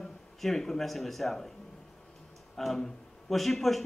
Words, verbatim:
Jimmy, quit messing with Sally. Um, well, she pushed